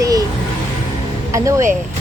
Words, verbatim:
Ano eh,